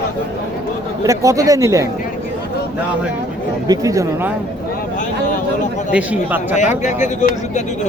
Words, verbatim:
এটা কত দিয়ে নিলেন? বিক্রির জন্য না, দেশি বাচ্চাটা।